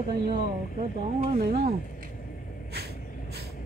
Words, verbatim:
Cái nhỏ cái đó mấy mà